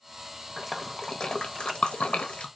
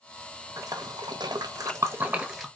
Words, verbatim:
(no speech)